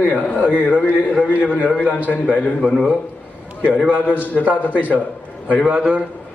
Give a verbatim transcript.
अघि रविले रविले पनि रवि लान्छन् भाइले पनि भन्नुभयो कि हरिबहादुर जताततै छ। हरिबहादुर